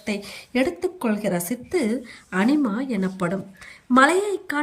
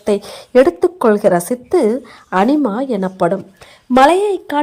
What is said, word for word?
எடுத்துக்கொள்கிற சித்து அனிமா எனப்படும். மலையை